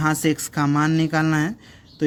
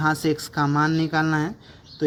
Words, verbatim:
यहाँ से x का मान निकालना है। तो